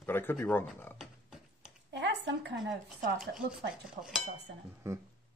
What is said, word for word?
but I could be wrong on that. It has some kind of sauce that looks like chipotle sauce in it. Mm-hmm.